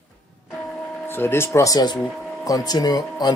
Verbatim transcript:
So this process will continue on